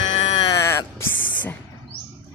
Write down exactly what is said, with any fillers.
Oops.